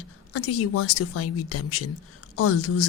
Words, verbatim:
until he wants to find redemption or lose